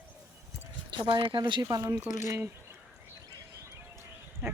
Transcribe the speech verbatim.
সবাই একাদশী পালন করবে।